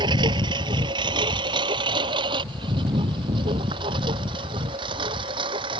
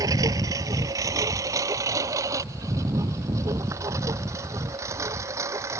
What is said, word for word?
(no speech)